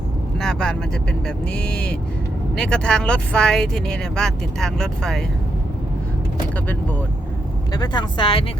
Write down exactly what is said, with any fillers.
หน้าบ้านมันจะเป็นแบบนี้นี่ก็ทางรถไฟที่นี่เนี่ยบ้านติดทางรถไฟนี่ก็เป็นโบสถ์แล้วไปทางซ้ายนี่